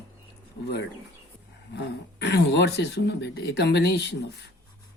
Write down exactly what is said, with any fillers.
word. Uh, what's a suno beta? A combination of